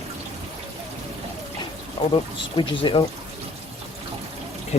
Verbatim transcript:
Hold up, squidges it up.